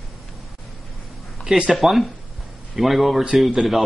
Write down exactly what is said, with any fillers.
Okay, step one, you want to go over to the developer.